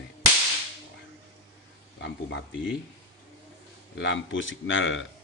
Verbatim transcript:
Lampu mati, lampu signal